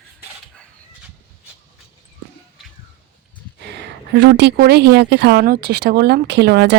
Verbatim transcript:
রুটি করে হিয়াকে খাওয়ানোর চেষ্টা করলাম, খেলো না।